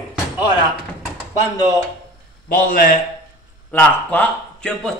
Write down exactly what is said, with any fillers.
Ora, quando bolle l'acqua, c'è un po'